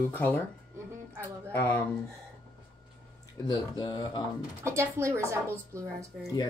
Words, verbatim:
color. Mm-hmm. I love that. Um, the the um. It definitely resembles blue raspberry. Yeah.